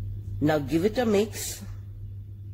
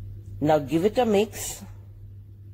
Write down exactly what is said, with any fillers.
Now give it a mix.